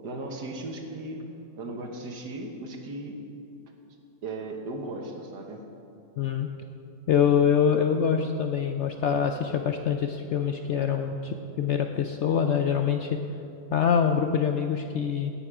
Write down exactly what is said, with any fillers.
Ela não assiste os que eu não gosto de assistir, os que é, eu gosto, sabe? Hum. Eu, eu, eu gosto também, gostava, assistia bastante esses filmes que eram tipo primeira pessoa, né? Geralmente, ah, um grupo de amigos que